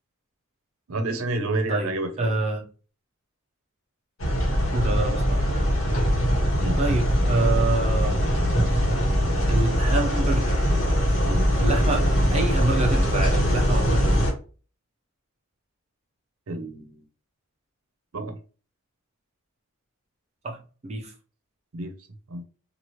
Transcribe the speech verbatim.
adesso ne devo vedere quella طيب، che vuoi fare. آه، انت بدأت بصراحة. طيب، آه، الهامبرجر، اللحمة، أي همبرجر تنفع عليك، لحمة أو بقر؟ البقر. صح، بيف. بيف صح. آه.